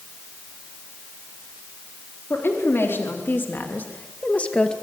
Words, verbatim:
For information on these matters, you must go to